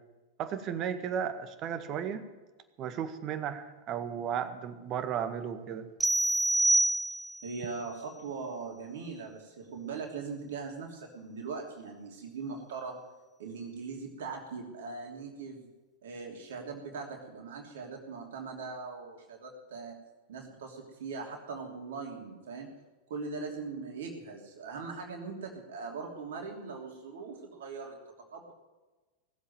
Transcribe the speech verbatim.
حاطط في دماغي كده اشتغل شويه واشوف منح او عقد بره اعمله كده. هي خطوة جميلة، بس خد بالك لازم تجهز نفسك من دلوقتي، يعني سي في محترم، الانجليزي بتاعك يبقى نيتيف، الشهادات بتاعتك يبقى معاك شهادات معتمدة وشهادات آه، ناس بتثق فيها حتى لو اونلاين، فاهم؟ كل ده لازم يجهز. اهم حاجة ان انت تبقى برضو مرن، لو الظروف اتغيرت تتقبل